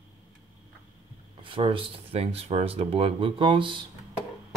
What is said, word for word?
First things first, the blood glucose.